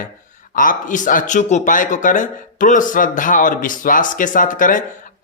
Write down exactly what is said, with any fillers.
आप इस अचूक उपाय को करें, पूर्ण श्रद्धा और विश्वास के साथ करें